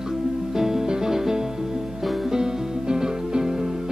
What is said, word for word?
(no speech)